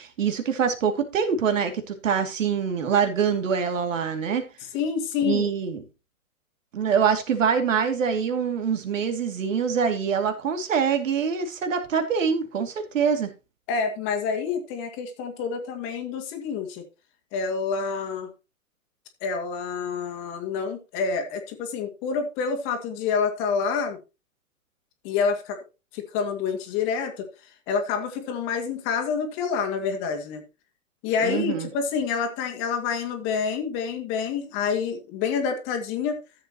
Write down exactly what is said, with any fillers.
Isso que faz pouco tempo, né, que tu tá, assim, largando ela lá, né. Sim, sim. E eu acho que vai mais aí um uns mesezinhos, aí ela consegue se adaptar bem, com certeza. É, mas aí tem a questão toda também do seguinte, ela ela não é é tipo assim, por pelo fato de ela estar lá, e ela ficar ficando doente direto, ela acaba ficando mais em casa do que lá, na verdade, né. E aí, Uhum. tipo assim, ela tá ela vai indo bem, bem, bem, aí bem adaptadinha,